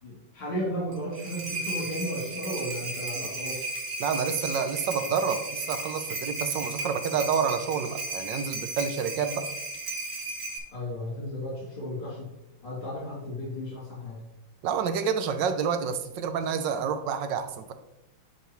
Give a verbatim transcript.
حاليا بقى ما جربتش مثلا تشوف شغل تاني ولا تشتغل ولا انت لا خلاص؟ لا انا لسه لا لسه بتدرب، لسه هخلص تدريب بس ومذاكره بقى كده ادور على شغل بقى، يعني انزل بالفعل شركات بقى. ايوه هتنزل بقى تشوف شغلك عشان انت عارف قعدة البيت دي مش احسن حاجه. لا انا كده كده شغال دلوقتي، بس الفكره بقى ان عايز اروح بقى حاجه احسن بقى.